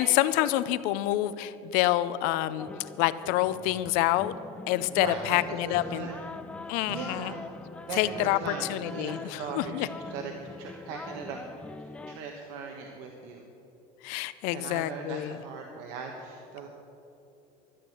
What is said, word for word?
Sometimes when people move, they'll um, like throw things out instead of packing it up and mhm, take that That's nice. opportunity. So instead of tr- packing it up, transferring it with you. And I learned that the Exactly. hard way. I the